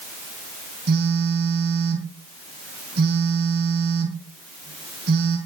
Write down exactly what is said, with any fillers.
(no speech)